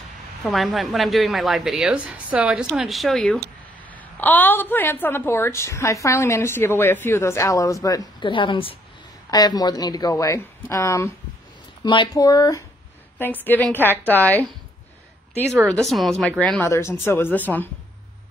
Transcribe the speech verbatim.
for when I'm, when I'm doing my live videos. So I just wanted to show you all the plants on the porch. I finally managed to give away a few of those aloes, but good heavens, I have more that need to go away. Um, my poor Thanksgiving cacti. These were, this one was my grandmother's, and so was this one.